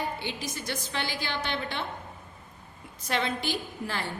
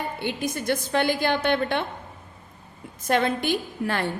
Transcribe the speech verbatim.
अस्सी से जस्ट पहले क्या आता है बेटा सेवेंटी नाइन,